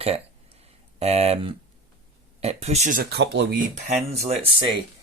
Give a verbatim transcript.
it, um, it pushes a couple of wee pins, let's say,